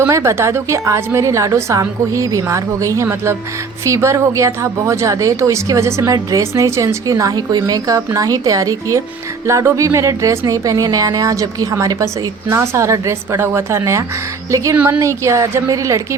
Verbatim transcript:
तो मैं बता दूं कि आज मेरी लाडो शाम को ही बीमार हो गई हैं, मतलब फीवर हो गया था बहुत ज़्यादा, तो इसकी वजह से मैं ड्रेस नहीं चेंज की, ना ही कोई मेकअप, ना ही तैयारी की है। लाडो भी मेरे ड्रेस नहीं पहनी है नया नया, जबकि हमारे पास इतना सारा ड्रेस पड़ा हुआ था नया, लेकिन मन नहीं किया। जब मेरी लड़की